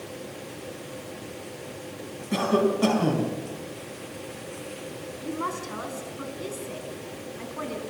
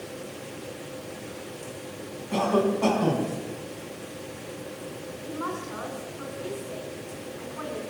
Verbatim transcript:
You must tell us for his sake. And for your